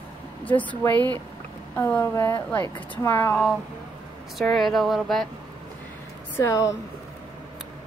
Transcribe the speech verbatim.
just wait a little bit. Like tomorrow I'll stir it a little bit. So